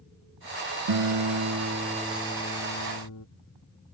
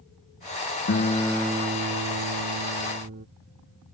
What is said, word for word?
(no speech)